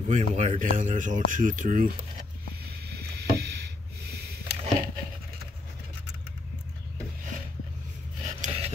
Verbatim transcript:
Green wire down there is all chewed through.